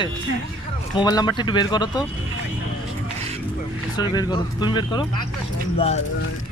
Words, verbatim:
Mobile নাম্বারটা একটু বের করো তো, বের করো, তুমি বের করো।